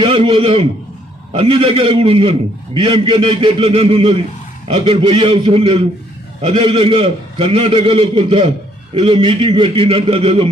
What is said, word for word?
గారు పోదాం, అన్ని దగ్గర కూడా ఉన్నాను. డిఎంకే అయితే ఎట్లా నన్ను ఉన్నది, అక్కడ పోయే అవసరం లేదు. అదేవిధంగా కర్ణాటకలో కొంత ఏదో మీటింగ్ పెట్టిందంటే అదేదో